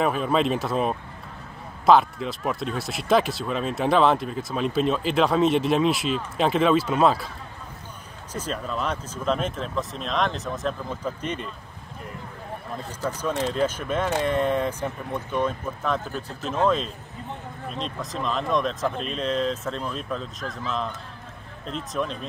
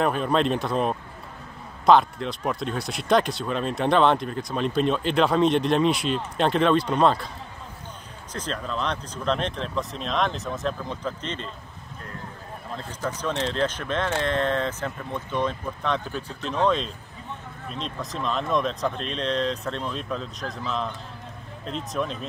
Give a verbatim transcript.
che ormai è diventato parte dello sport di questa città e che sicuramente andrà avanti, perché insomma l'impegno e della famiglia, e degli amici e anche della Wisp non manca. Sì, sì, andrà avanti sicuramente nei prossimi anni, siamo sempre molto attivi. La manifestazione riesce bene, è sempre molto importante per tutti noi, quindi il prossimo anno, verso aprile, saremo qui per la dodicesima edizione.